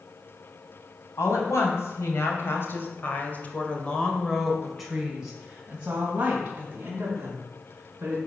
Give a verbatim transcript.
All at once he now cast his eyes toward a long row of trees, and saw a light at the end of them, but it